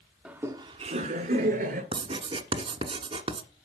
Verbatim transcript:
(no speech)